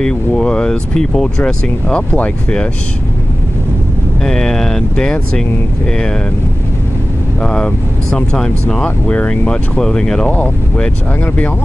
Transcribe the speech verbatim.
was people dressing up like fish and dancing, and um, sometimes not wearing much clothing at all, which I'm going to be honest